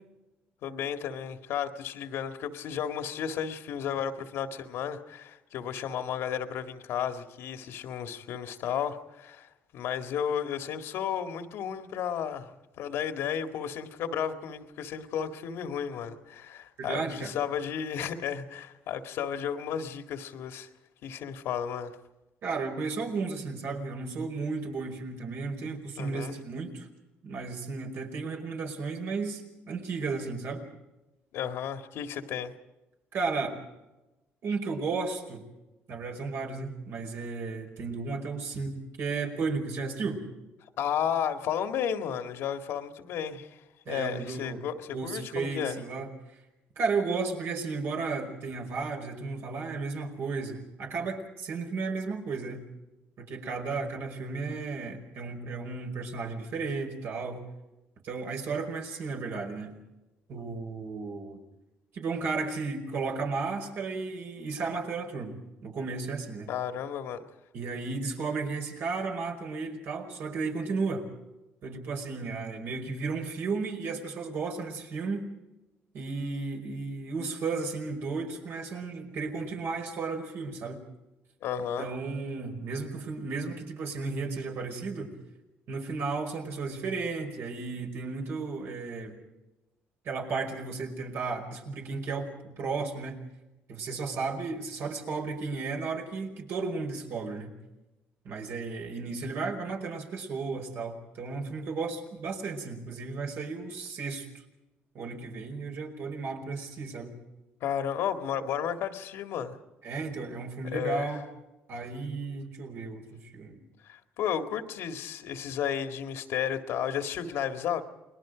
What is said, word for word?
Tô bem também. Cara, tô te ligando porque eu preciso de algumas sugestões de filmes agora pro final de semana, que eu vou chamar uma galera pra vir em casa aqui, assistir uns filmes e tal. Mas eu, eu sempre sou muito ruim pra, pra dar ideia e o povo sempre fica bravo comigo porque eu sempre coloco filme ruim, mano. Aí eu Verdade, cara. precisava de, é, aí eu precisava de algumas dicas suas. O que que você me fala, mano? Cara, eu conheço alguns, assim, sabe? Eu não sou muito bom em filme também, eu não tenho costume de assistir Uhum. muito, mas, assim, até tenho recomendações mais antigas, assim, sabe? Aham. O que que você tem? Cara, um que eu gosto, na verdade são vários, né? Mas é, tem do um até o cinco, que é Pânico, você já assistiu? Ah, falam bem, mano. Já ouvi falar muito bem. É, o É, você, go- do você curte? Como que Ghostface é? lá. Cara, eu gosto porque, assim, embora tenha vários, aí todo mundo fala, ah, é a mesma coisa. Acaba sendo que não é a mesma coisa, né? Porque cada, cada filme é, é, um, é um personagem diferente e tal. Então, a história começa assim, na verdade, né? O... Tipo, é um cara que se coloca máscara e, e sai matando a turma. No começo é assim, né? Caramba, mano. E aí descobrem quem é esse cara, matam ele e tal, só que daí continua. Então, tipo assim, é, meio que vira um filme e as pessoas gostam desse filme e, e os fãs, assim, doidos começam a querer continuar a história do filme, sabe? Aham. Então, mesmo que o filme, mesmo que, tipo assim, o enredo seja parecido, no final são pessoas diferentes, aí tem muito é, aquela parte de você tentar descobrir quem que é o próximo, né? E você só sabe, você só descobre quem é na hora que, que todo mundo descobre, né? Mas é, e nisso ele vai, vai matando as pessoas tal. Então é um filme que eu gosto bastante, sim. Inclusive vai sair o sexto o ano que vem e eu já tô animado pra assistir, sabe? Caramba, ó, bora bora marcar de assistir, mano. É, então, é um filme É, legal. Aí, deixa eu ver outro filme. pô, eu curto esses, esses aí de mistério e tal. Já assistiu Knives Out?